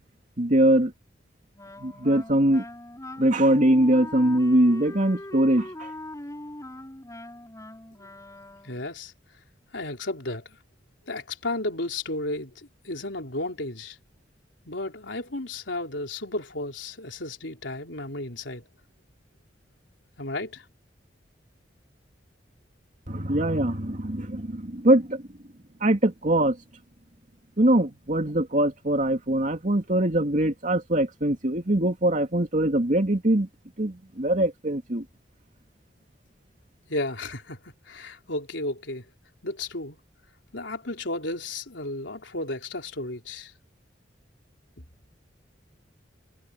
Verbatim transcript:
their there's some recording, there's some movies they can't storage. Yes, I accept that. The expandable storage is an advantage, but iPhones have the superfast S S D type memory inside. Am I right? Yeah, yeah, but at a cost. You know what's the cost for iPhone? iPhone storage upgrades are so expensive. If you go for iPhone storage upgrade, it is it is very expensive. Yeah. Okay, okay. That's true. The Apple charges a lot for the extra storage.